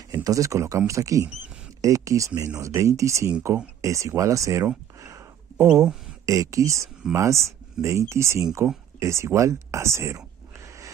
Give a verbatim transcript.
Entonces colocamos aquí, x menos veinticinco es igual a cero, o x más veinticinco es igual a cero.